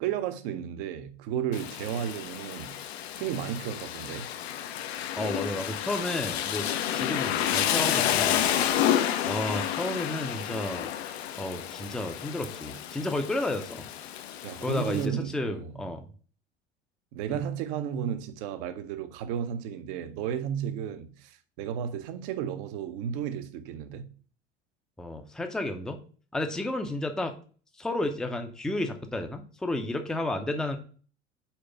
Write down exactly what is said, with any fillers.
끌려갈 수도 있는데 그거를 제어하려면은 힘이 많이 필요할 것 같은데. 아 맞아 나도 처음에 뭐 지금 발표하고 아 처음에는 진짜 어 진짜 힘들었지 진짜 거의 끌려다녔어 야, 그러다가 이제 그러면은 차츰 어 내가 응? 산책하는 거는 진짜 말 그대로 가벼운 산책인데 너의 산책은 내가 봤을 때 산책을 넘어서 운동이 될 수도 있겠는데? 어 살짝의 운동? 아 근데 지금은 진짜 딱 서로 이제 약간 규율이 잡혔다 해야 되나? 서로 이렇게 하면 안 된다는